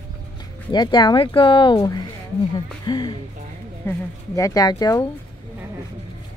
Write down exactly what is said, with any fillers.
Dạ chào mấy cô. Dạ chào chú.